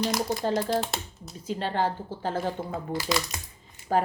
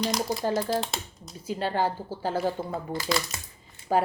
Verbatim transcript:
Ano ko talaga, sinarado ko talaga itong mabuti.